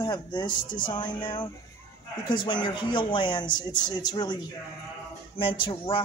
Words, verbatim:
I have this design now because when your heel lands, it's it's really meant to rock